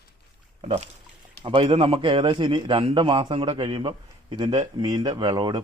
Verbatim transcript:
കേട്ടോ. അപ്പോൾ ഇത് നമുക്ക് ഏകദേശം ഇനി രണ്ട് മാസം കൂടെ കഴിയുമ്പോൾ ഇതിൻ്റെ മീനിൻ്റെ വിളവെടുപ്പ്